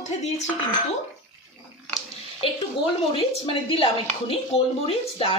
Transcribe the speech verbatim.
মধ্যে দিয়েছি কিন্তু একটু গোলমরিচ, মানে দিলাম এক্ষুনি গোলমরিচ,